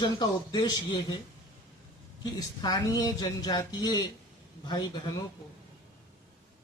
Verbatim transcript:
का उद्देश्य ये है कि स्थानीय जनजातीय भाई बहनों को